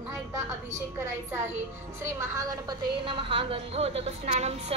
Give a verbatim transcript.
पुन्हा एकदा अभिषेक करायचा आहे. श्री महागणपते नमः. गंधोदक स्नानम